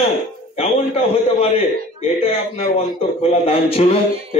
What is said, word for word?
এমনটা হতে পারে, এটাই আপনার অন্তর খোলা দান ছিল।